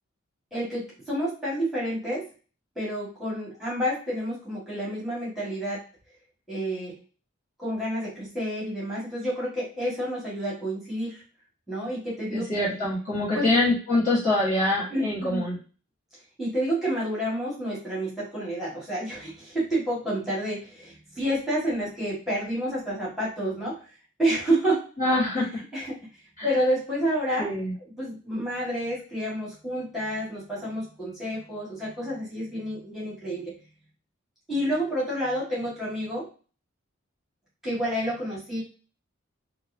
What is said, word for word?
El que somos tan diferentes, pero con ambas tenemos como que la misma mentalidad, eh, con ganas de crecer y demás. Entonces, yo creo que eso nos ayuda a coincidir, ¿no? Y que te Es digo cierto, como que pues tienen puntos todavía en común. Y te digo que maduramos nuestra amistad con la edad, o sea, yo yo te puedo contar de fiestas en las que perdimos hasta zapatos, ¿no? Pero pero después ahora, Sí. pues, madres, criamos juntas, nos pasamos consejos, o sea, cosas así, es bien in bien increíble. Y luego, por otro lado, tengo otro amigo que igual a él lo conocí